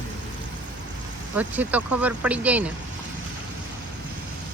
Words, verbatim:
પછી તો ખબર પડી જાય ને.